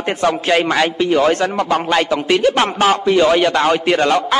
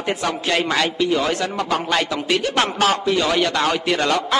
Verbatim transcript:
tiết xong chay mà anh pi rồi sân mà bằng lại tổng tín cái bằng đọ pi rồi giờ tao tiết là lâu